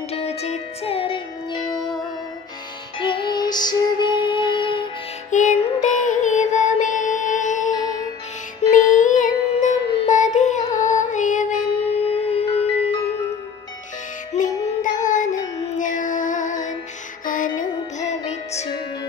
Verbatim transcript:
രുചിച്ചറിഞ്ഞു. യേശുവേ എൻ ദൈവമേ, നീ എന്നും മതിയായവൻ. നിന്ദാനം ഞാൻ അനുഭവിച്ചു.